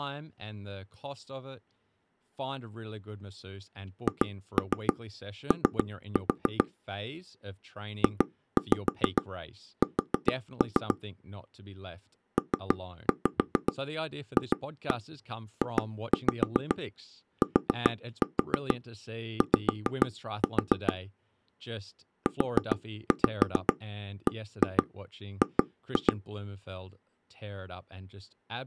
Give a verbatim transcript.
time and the cost of it, find a really good masseuse and book in for a weekly session when you're in your peak phase of training for your peak race. Definitely something not to be left alone. So the idea for this podcast has come from watching the Olympics, and it's brilliant to see the women's triathlon today. Just Flora Duffy tear it up, and yesterday watching Christian Blumenfeld tear it up and just absolutely